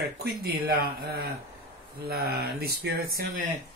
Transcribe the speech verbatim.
Quindi la, uh, la, l'ispirazione